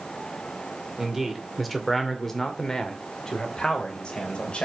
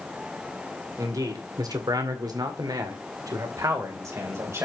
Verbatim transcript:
Indeed, Mister Brownrigg was not the man to have power in his hands unchecked.